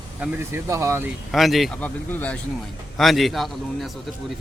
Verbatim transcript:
ਮੇਰੀ ਸਿਹਤ ਦਾ ਹਾਲ ਹੀ ਹਾਂਜੀ ਆਪਾਂ ਬਿਲਕੁਲ ਵੈਸ਼ਨੂੰ ਆਈ ਹਾਂਜੀ ਰਾਤ ਲੋਨੈਸ ਉੱਤੇ ਪੂਰੀ